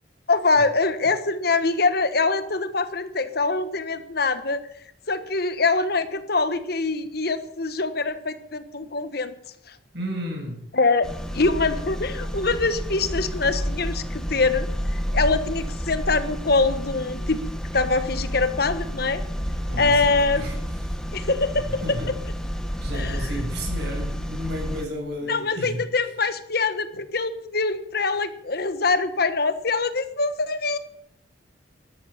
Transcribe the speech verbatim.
Opa, essa minha amiga, era, ela é toda para a frente, ela não tem medo de nada, só que ela não é católica e, e esse jogo era feito dentro de um convento. Hum. Uh, e uma, uma das pistas que nós tínhamos que ter, ela tinha que se sentar no colo de um tipo que estava a fingir que era padre, não é? Uh... Já consigo perceber uma coisa boa. Não, mas ainda teve mais piada, porque ele pediu-lhe para ela rezar o Pai Nosso e ela disse não sabia.